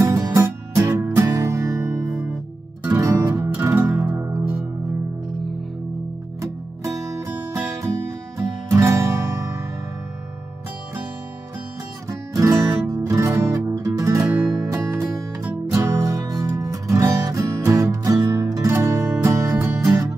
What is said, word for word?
(no speech)